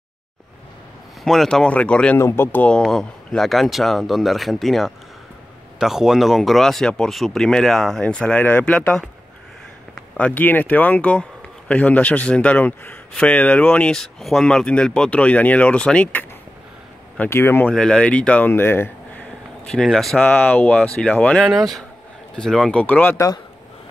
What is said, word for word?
Bueno, estamos recorriendo un poco la cancha donde Argentina está jugando con Croacia por su primera ensaladera de plata. Aquí en este banco es donde ayer se sentaron Fede Del Bonis, Juan Martín del Potro y Daniel Orsanic. Aquí vemos la heladerita donde tienen las aguas y las bananas. Este es el banco croata.